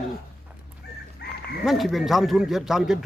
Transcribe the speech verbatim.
มันสิเป็นสามศูนย์เจ็ด สามเจ็ด